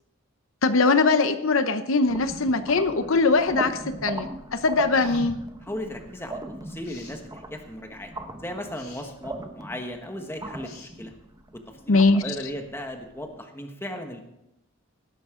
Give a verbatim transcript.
طب لو أنا بقى لقيت مراجعتين لنفس المكان وكل واحدة عكس التانية، أصدق بقى مين؟ حاولي تركزي على التفاصيل اللي الناس بتحكيها في المراجعات، زي مثلا وصف موقف معين أو إزاي اتحلت مشكلة، والتفاصيل ماشي. الصغيرة ديت بقى بتوضح مين فعلا اللي